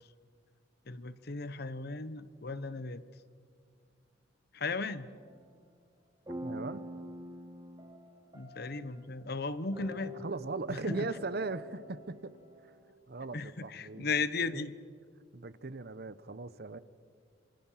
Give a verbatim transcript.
البكتيريا حيوان ولا نبات؟ حيوان ايوه. تقريبا مش عارف. او او ممكن نبات. خلاص غلط. يا سلام. غلط يا صاحبي. ده هي دي يا دي. البكتيريا نبات. خلاص يا باشا.